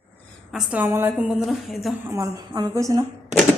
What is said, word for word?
আসসালামু আলাইকুম বন্ধুরা, এই তো আমার আমি কইছি না